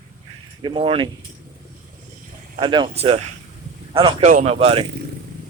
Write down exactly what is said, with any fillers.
Good morning. I don't, uh, I don't call nobody.